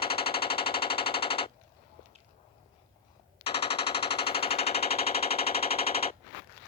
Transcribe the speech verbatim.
(no speech)